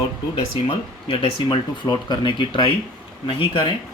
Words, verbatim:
To decimal या decimal to float करने की ट्राई नहीं करें।